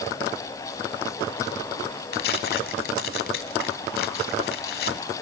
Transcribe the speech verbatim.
(no speech)